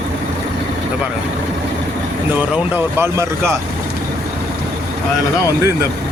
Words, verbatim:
இந்த பாருங்கள், இந்த ஒரு ரவுண்டாக ஒரு பால் மாதிரி இருக்கா, அதில் தான் வந்து இந்த